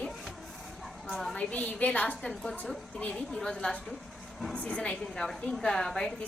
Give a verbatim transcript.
maybe ఇవే last అనుకోవచ్చు తినేది, ఈరోజు లాస్ట్ సీజన్ అయిపోయింది కాబట్టి ఇంకా బయట